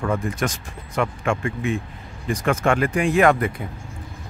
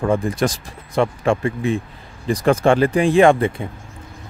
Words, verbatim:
थोड़ा दिलचस्प सा टॉपिक भी डिस्कस कर लेते हैं। ये आप देखें,